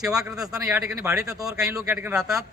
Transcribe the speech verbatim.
सेवा करत असताना या ठिकाणी भाडे तत्वावर काही लोक या ठिकाणी राहतात।